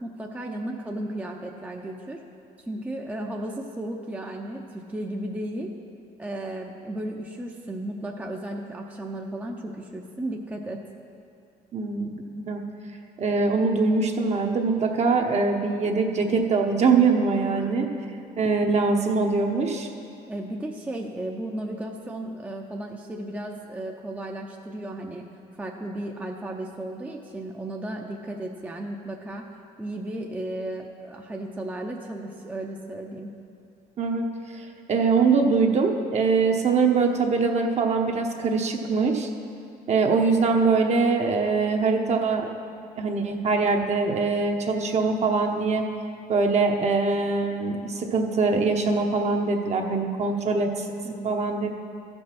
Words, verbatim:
Mutlaka yanına kalın kıyafetler götür. Çünkü e, havası soğuk yani. Türkiye gibi değil. E, böyle üşürsün. Mutlaka özellikle akşamları falan çok üşürsün. Dikkat et. Hmm, Ee, onu duymuştum ben de. Mutlaka e, bir yedek ceket de alacağım yanıma yani. Ee, lazım oluyormuş. E, Bir de şey e, bu navigasyon e, falan işleri biraz e, kolaylaştırıyor hani farklı bir alfabesi olduğu için ona da dikkat et yani mutlaka iyi bir e, haritalarla çalış öyle söyleyeyim. Hı hı. Ee, onu da duydum. Ee, sanırım böyle tabelaları falan biraz karışıkmış. Ee, o yüzden böyle e, haritada hani her yerde e, çalışıyor mu falan diye böyle e, sıkıntı yaşama falan dediler. Hani kontrol et sık sık falan dedi.